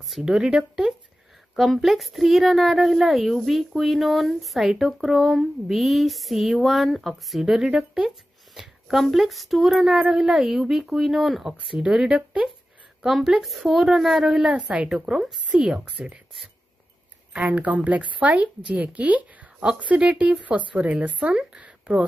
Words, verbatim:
ऑक्सीडोरिडक्टेज complex three row ना रहिला यूबिक्विनोन cytochrome B C one ऑक्सीडोरिडक्टेज complex to रो ना रहिला यूबिक्विनोन ऑक्सीडोरिडक्टेज कॉम्प्लेक्स फोर रो ना रहिला cytochrome C oxidase and complex five जे कि ऑक्सीडेटिव फॉस्फोरिलेशन